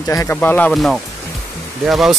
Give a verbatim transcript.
จะให้กับบาลาบันนอกเดี๋ยวเบา